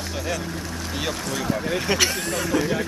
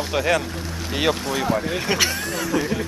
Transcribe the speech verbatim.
Автоген і ёб твою мать.